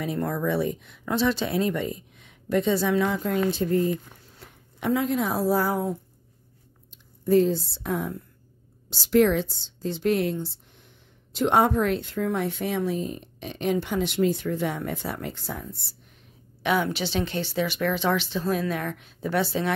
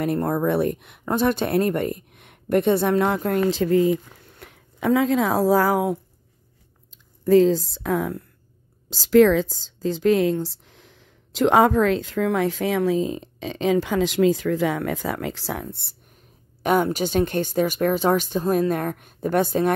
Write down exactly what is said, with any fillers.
anymore, really. I don't talk to anybody because I'm not going to be, I'm not going to allow these um, spirits, these beings, to operate through my family and punish me through them, if that makes sense. Um, just in case their spirits are still in there, the best thing I